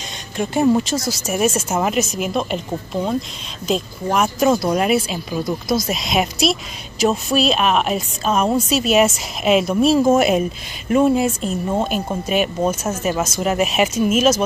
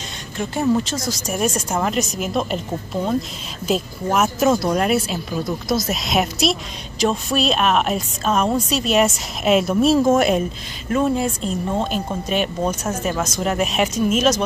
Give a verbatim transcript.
Creo que muchos de ustedes estaban recibiendo el cupón de cuatro dólares en productos de Hefty. Yo fui a, a un C V S el domingo, el lunes, y no encontré bolsas de basura de Hefty, ni los